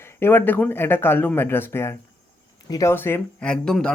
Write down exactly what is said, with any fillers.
এবার দেখুন একটা কাল্লুম ম্যাড্রাস পেয়ার, এটাও সেম একদম